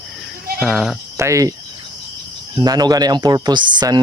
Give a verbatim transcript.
Uh, tay, nano gani ang purpose sa